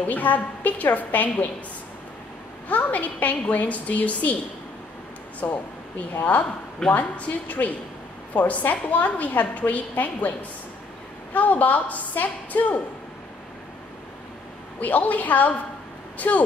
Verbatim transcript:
We have picture of penguins. How many penguins do you see? So we have one, two, three. For set one, we have three penguins. How about set two? We only have two.